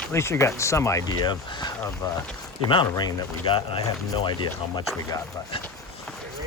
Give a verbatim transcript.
at least you got some idea of, of uh, the amount of rain that we got. And I have no idea how much we got, but